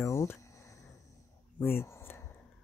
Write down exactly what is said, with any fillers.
filled with